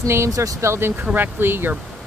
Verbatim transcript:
names are spelled incorrectly, your